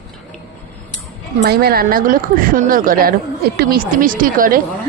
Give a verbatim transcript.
মাইমা রান্নাগুলো খুব সুন্দর করে, আর একটু মিষ্টি মিষ্টি করে।